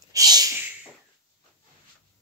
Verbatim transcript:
Shh.